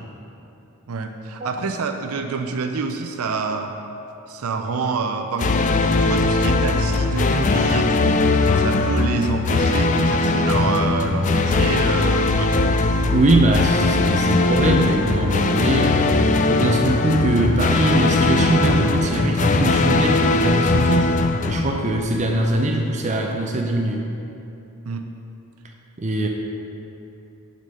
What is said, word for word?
Ouais. Après ça, que comme tu l'as dit aussi, ça ça rend, heu, par exemple, tu vois, tout ce qui est taxi, ça peut les empêcher d'exercer leur, heu, leur métier, heu, Oui, bah, c'est c'est le problème. À un moment donné, heu, il faut bien se rendre compte que Paris, la situation permet de circuit très fonctionnel pour les personnes physiques. Et je crois que ces dernières années, du coup, ça a commencé à diminuer. mmh. Et